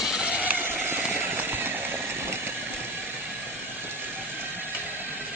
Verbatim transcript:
(no speech)